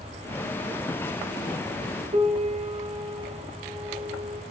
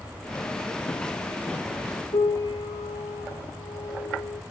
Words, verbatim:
(no speech)